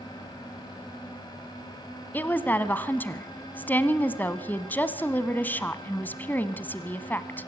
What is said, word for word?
It was that of a hunter, standing as though he had just delivered a shot and was peering to see the effect.